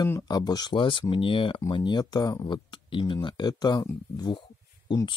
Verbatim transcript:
обошлась мне монета, вот именно эта, двухунцовая